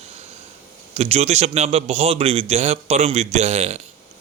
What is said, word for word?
तो ज्योतिष अपने आप में बहुत बड़ी विद्या है, परम विद्या है।